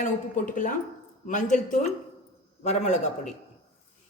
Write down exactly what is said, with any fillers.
உப்பு போட்டுக்கலாம், மஞ்சள் தூள், வரமிளகா பொடி.